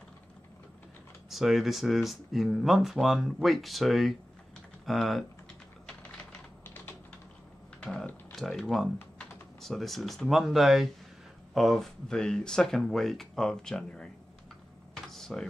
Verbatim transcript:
So this is in month one, week two, uh, uh, day one. So this is the Monday of the second week of January. So